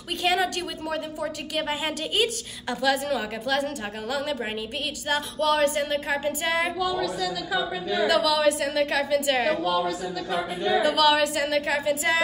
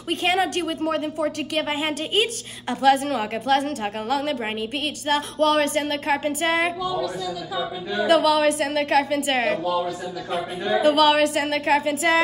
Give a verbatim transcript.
We cannot do with more than four to give a hand to each. A pleasant walk, a pleasant talk along the briny beach. The walrus and the carpenter. The walrus and the carpenter. The walrus and the carpenter. The walrus and the carpenter. The walrus and the carpenter.